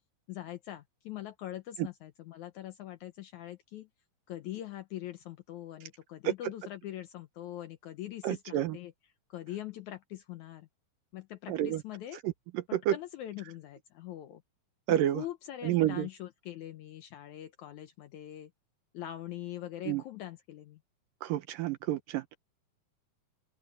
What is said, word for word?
जायचा, की मला कळतच हं. नसायचं. मला तर असं वाटायचं शाळेत, की कधी हा पिरियड संपतो आणि तो कधी तो दुसरा पिरियड संपतो आणि कधी रिसेस अच्छा. लागते, कधी आमची प्रॅक्टिस होणार. मग त्या अरे प्रॅक्टिसमध्ये वाह! पटकनच वेळ निघून जायचा. हो. मग अरे वाह! खूप सारे आणि असे म्हणजे डान्स शोज केले मी शाळेत, कॉलेजमध्ये. लावणी वगैरे हं. खूप डान्स केले मी. खूप छान, खूप छान.